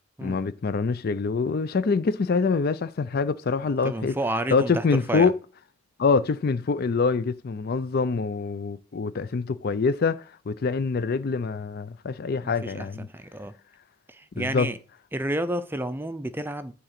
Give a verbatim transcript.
ما إمم. بيتمرنوش رجل، وشكل الجسم ساعتها ما بيبقاش احسن حاجه بصراحه، اللي هو أنت من تحس، فوق اللي هو عريض ومن تشوف تحت من رفيع. فوق. اه تشوف من فوق اللي هو الجسم منظم و... وتقسيمته كويسه، وتلاقي ان الرجل ما فيهاش اي حاجه مفيش أحسن يعني. حاجة اه. بالظبط. يعني الرياضة في العموم بتلعب